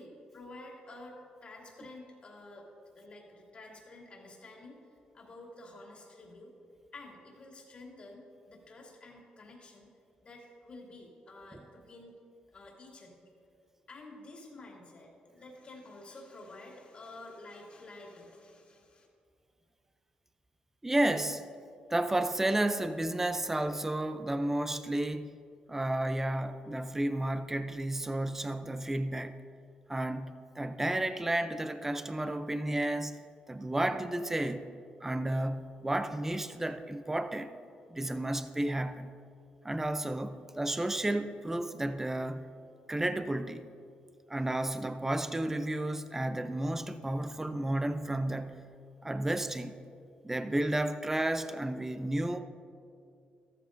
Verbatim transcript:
provide a transparent, uh, like transparent understanding about the honest review, and it will strengthen the trust and connection that will be uh, between uh, each other. And this mindset that can also provide a lifeline. Yes, the for sellers business also the mostly uh, yeah the free market research of the feedback and the direct line to the customer opinions that what do they say and uh, what needs to that important it is a must be happen and also the social proof that uh, credibility and also the positive reviews are the most powerful modern from that investing. They build up trust and we knew